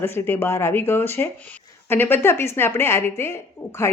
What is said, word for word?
સરસ રીતે બહાર આવી ગયો છે અને બધા પીસને આપણે આ રીતે ઉખાડી